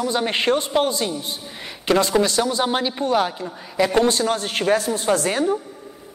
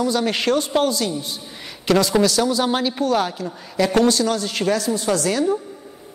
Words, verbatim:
começamos a mexer os pauzinhos, que nós começamos a manipular, que é como se nós estivéssemos fazendo